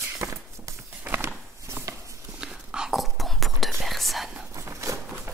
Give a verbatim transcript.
Un groupon pour deux personnes.